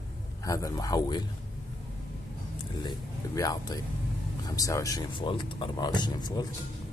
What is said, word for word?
هذا المحول اللي بيعطي خمسة وعشرين فولت أربعة وعشرين فولت